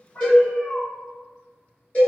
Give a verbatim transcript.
(no speech)